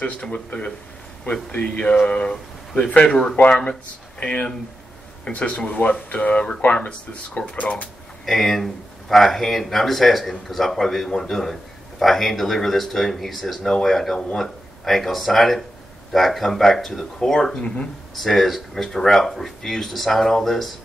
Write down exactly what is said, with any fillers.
consistent with the with the uh, the federal requirements and consistent with what uh, requirements this court put on. And if I hand, I'm just asking because I'll probably be the one doing it. If I hand deliver this to him, he says, "No way, I don't want. I ain't gonna sign it." Do I come back to the court? Mm-hmm. Says Mister Ralph refused to sign all this?